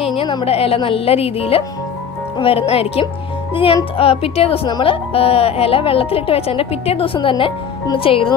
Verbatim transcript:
കഴിഞ്ഞാൽ നമ്മുടെ ഇല നല്ല രീതിയിൽ വരുന്നതായിരിക്കും. ഇത് ഞാൻ പിറ്റേ ദിവസം നമ്മൾ ഇല വെള്ളത്തിലിട്ട് വെച്ചതിൻ്റെ പിറ്റേ ദിവസം തന്നെ ഒന്ന് ചെയ്ത്